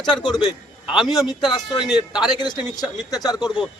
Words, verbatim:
মিথ্যাচার করবে, আমিও মিথ্যার আশ্রয় নিয়ে তার এগেইনস্টে মিথ্যাচার করব।